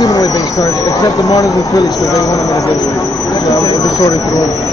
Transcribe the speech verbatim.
Even with things started, except the Marlins and Phillies, because they wanted me to get it. So I'm just sorting through them.